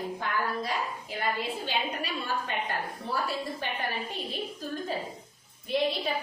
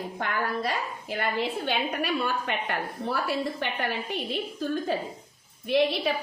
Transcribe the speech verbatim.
పాలంగా ఇలా వేసి వెంటనే మూత పెట్టాలి. మూత ఎందుకు పెట్టాలంటే ఇది తుల్లుతుంది వేగేటప్పుడు